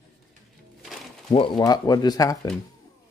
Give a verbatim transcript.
What, what, what just happened?